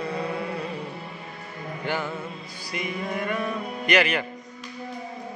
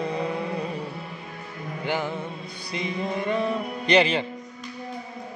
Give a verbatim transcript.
Ram Siya Ram. Here, here.